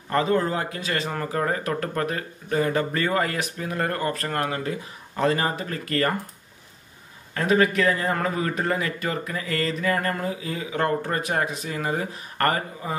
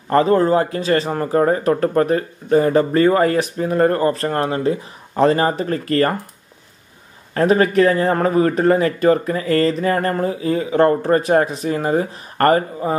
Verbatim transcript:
അത് ഒഴിവാക്കിയതിന് ശേഷം നമുക്ക് അവിടെ തൊട്ടിപ്പുറത്ത് ഡബ്ല്യു ഐ എസ് പി എന്നുള്ളൊരു ഓപ്ഷൻ കാണുന്നുണ്ട്. അതിനകത്ത് ക്ലിക്ക് ചെയ്യാം. അതിനകത്ത് ക്ലിക്ക് ചെയ്ത് കഴിഞ്ഞാൽ നമ്മുടെ വീട്ടിലുള്ള നെറ്റ്വർക്കിന് ഏതിനെയാണ് നമ്മൾ ഈ റൗട്ടർ വെച്ച് ആക്സസ് ചെയ്യുന്നത് ആ